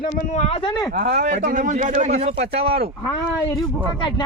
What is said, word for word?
નંબરનું આ છે ને હા એ તો નંબર ગાડી બસો પચાસ વાળું હા એ રહ્યું ભૂકા કાઢ